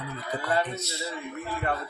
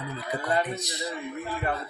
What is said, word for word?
Naman magka-cottage.